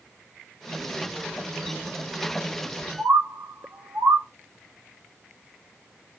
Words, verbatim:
(no speech)